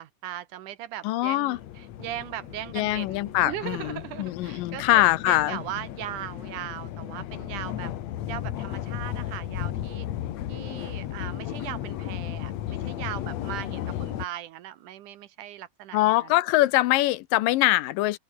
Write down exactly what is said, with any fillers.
ค่ะ ตาจะไม่ได้แบบอ๋อ แย่ง แย่งแบบแย่งแยกัน่ง เห็น แย่งปาก อืม อืม ๆ ๆ คก็คื่อจะเป็นะ ๆ แบบว่ายาว ๆ แต่ว่าเป็นยาวแบบ ยาวแบบธรรมชาติอะค่ะ ยาวที่ ที่ อ่า ไม่ใช่ยาวเป็นแพอะ ไม่ใช่ยาวแบบมาเห็นกับขนตาอย่างงั้นน่ะ ไม่ ไม่ ไม่ใช่ลักษณะอ๋อ อย่างงั้น ก็คือจะไม่ จะไม่หนาด้วย ช